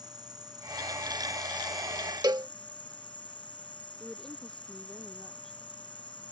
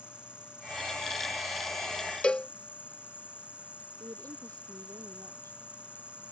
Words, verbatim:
It would interest me very much.